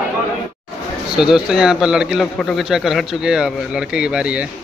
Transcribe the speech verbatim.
सो दोस्तों यहाँ पर लड़की लोग फ़ोटो खिंचवा कर हट चुके हैं, अब लड़के की बारी है।